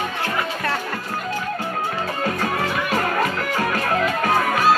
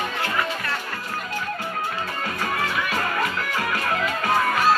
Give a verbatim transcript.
(no speech)